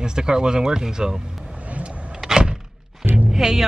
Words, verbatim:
Instacart wasn't working, so. Hey, y'all.